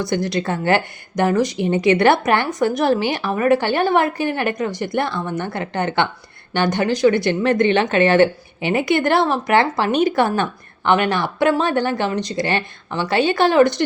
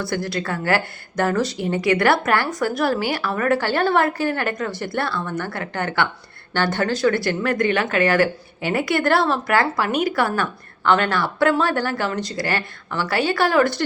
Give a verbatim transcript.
செஞ்சுட்ருக்காங்க. தனுஷ் எனக்கு எதிராக ப்ராங்க் செஞ்சாலுமே அவனோட கல்யாண வாழ்க்கையில் நடக்கிற விஷயத்தில் அவன் தான் கரெக்டாக இருக்கான். நான் தனுஷோட ஜென்ம எதிரிலாம் கிடையாது. எனக்கு எதிராக அவன் ப்ராங்க் பண்ணியிருக்கான் தான். அவனை நான் அப்புறமா இதெல்லாம் கவனிச்சுக்கிறேன். அவன் கையை காலை உடைச்சிட்டு